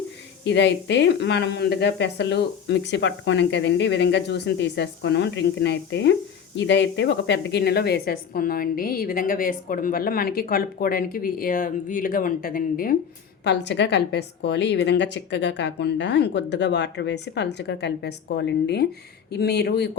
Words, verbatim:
ఇదైతే మనం ముందుగా పెసలు మిక్సీ పట్టుకోనాం కదండి, ఈ విధంగా జ్యూస్ని తీసేసుకున్నాం డ్రింక్ని అయితే. ఇదైతే ఒక పెద్ద గిన్నెలో వేసేసుకుందాం అండి. ఈ విధంగా వేసుకోవడం వల్ల మనకి కలుపుకోవడానికి వీలుగా ఉంటుందండి. పల్చగా కలిపేసుకోవాలి, ఈ విధంగా చిక్కగా కాకుండా ఇంకొద్దిగా వాటర్ వేసి పల్చగా కలిపేసుకోవాలండి. మీరు